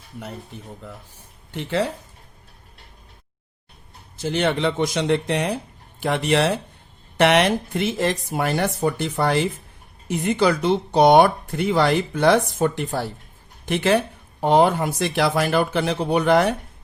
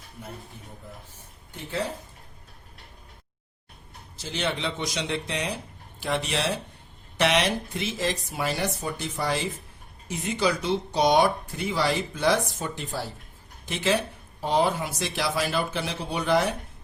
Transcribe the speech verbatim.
Ninety होगा। ठीक है, चलिए अगला क्वेश्चन देखते हैं क्या दिया है। tan three x minus forty five is equal to cot three Y plus forty five. ठीक है, और हमसे क्या फाइंड आउट करने को बोल रहा है,